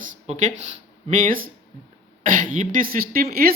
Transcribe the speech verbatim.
Okay, means if the system is